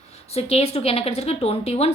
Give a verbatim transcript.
so case டூக்கு என்ன கிடச்சிருக்கு டுவெண்ட்டி ஒன்